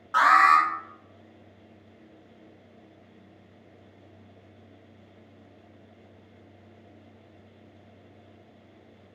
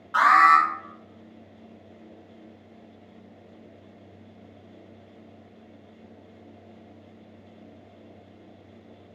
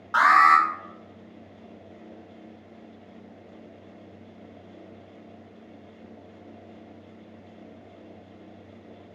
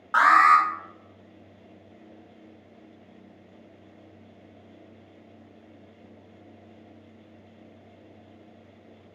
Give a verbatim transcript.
(no speech)